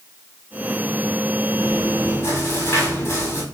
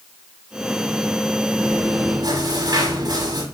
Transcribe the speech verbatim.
(no speech)